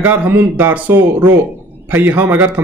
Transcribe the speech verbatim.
agar hamun darso ro payham agar